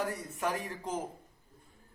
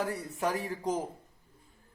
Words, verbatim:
शरीर को